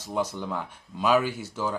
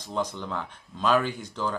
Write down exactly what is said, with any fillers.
Sallallahu marry his daughter